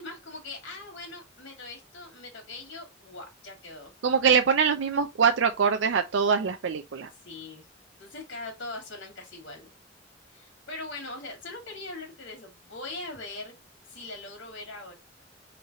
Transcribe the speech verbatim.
más como que, ah, bueno, meto esto, meto aquello, guau, ya quedó. Como que le ponen los mismos cuatro acordes a todas las películas. Sí, entonces cada todas suenan casi igual. Pero bueno, o sea, solo quería hablarte de eso. Voy a ver si la logro ver ahora.